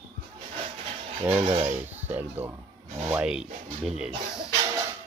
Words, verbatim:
Guys একদম my village.